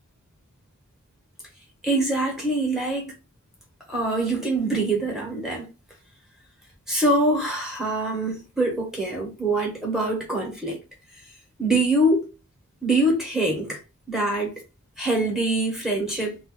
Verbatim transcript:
Exactly, like uh, you can breathe around them. So, um, but okay, what about conflict? Do you do you think that healthy friendship